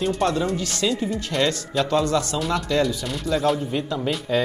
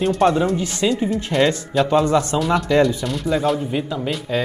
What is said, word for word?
tem um padrão de cento e vinte hertz de atualização na tela. Isso é muito legal de ver também. É,